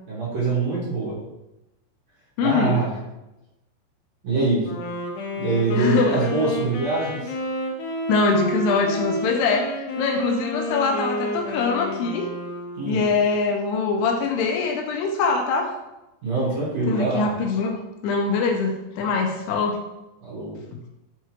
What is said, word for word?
É uma coisa muito boa. Uhum. Ah, e aí? É, deu dicas boas sobre viagens? Não, dicas ótimas. Pois é. Não, inclusive o celular tava até tocando aqui. E Hum, é, vou, vou atender e depois a gente fala, tá? não, tranquilo, Atender vai aqui lá. rapidinho. Não, beleza. Até mais. Falou. Falou.